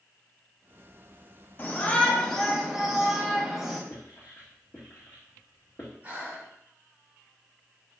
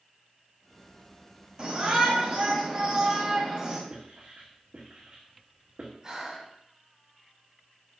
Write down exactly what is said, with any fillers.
(no speech)